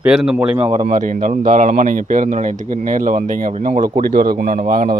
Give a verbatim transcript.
பேருந்து மூலிமா வர மாதிரி இருந்தாலும் தாராளமாக நீங்கள் பேருந்து நிலையத்துக்கு நேரில் வந்தீங்க அப்படின்னா உங்களை கூட்டிகிட்டு வரதுக்கு உண்டான வாகன